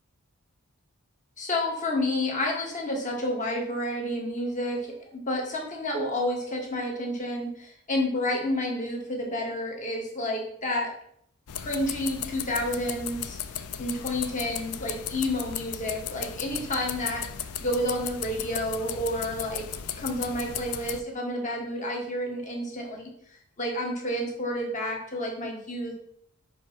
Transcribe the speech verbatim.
So for me, I listen to such a wide variety of music, but something that will always catch my attention and brighten my mood for the better is like that cringy two thousands and twenty tens like emo music. Like anytime that goes on the radio or like comes on my playlist, if I'm in a bad mood, I hear it and instantly like I'm transported back to like my youth